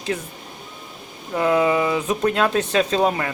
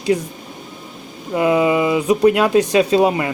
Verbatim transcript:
зупинятися філамент.